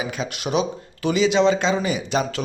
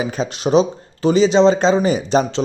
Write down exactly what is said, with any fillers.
খাট সড়ক তলিয়ে যাওয়ার কারণে যান